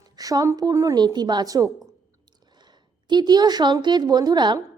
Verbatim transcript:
সম্পূর্ণ নেতিবাচক। তৃতীয় সংকেত বন্ধুরা,